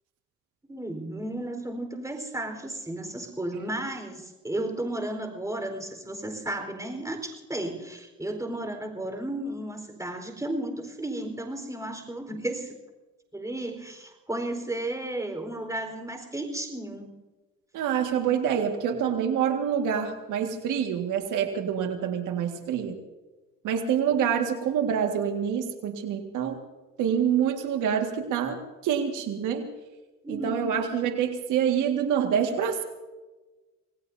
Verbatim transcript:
Hum, menina, eu sou muito versátil, assim, nessas coisas, mas eu tô morando agora, não sei se você sabe, né? Antes que sei, eu tô morando agora num- numa cidade que é muito fria, então, assim, eu acho que eu vou preferir conhecer um lugarzinho mais quentinho. Eu acho uma boa ideia, porque eu também moro num lugar mais frio, essa época do ano também tá mais fria. Mas tem lugares, como o Brasil é imenso, continental, tem muitos lugares que tá quente, né? Então eu acho que a gente vai ter que ser aí do Nordeste para cima.